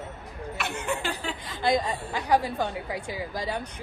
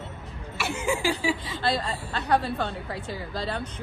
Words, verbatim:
I, I I haven't found a criteria, but I'm sure.